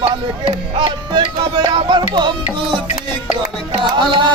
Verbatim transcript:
পালকে আসবে কবে আমার বন্ধু চিকন কালা।